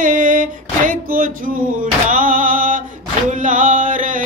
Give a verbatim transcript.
के को झूला झूला